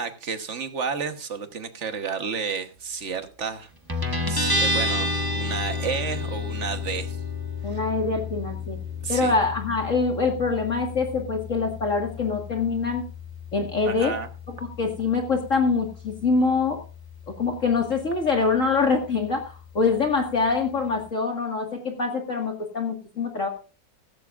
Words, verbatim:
A que son iguales, solo tienes que agregarle ciertas, bueno, una E o una D. Una E al final, sí. Pero sí. Ajá, el, el problema es ese, pues que las palabras que no terminan en ed, ajá, como que sí me cuesta muchísimo, o como que no sé si mi cerebro no lo retenga, o es demasiada información, o no sé qué pase, pero me cuesta muchísimo trabajo.